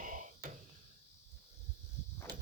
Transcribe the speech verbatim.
(no speech)